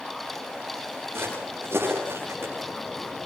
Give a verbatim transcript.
(no speech)